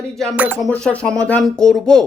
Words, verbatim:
যে আমরা সমস্যার সমাধান করব।